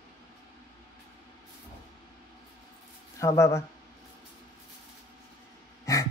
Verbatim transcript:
好，爸爸。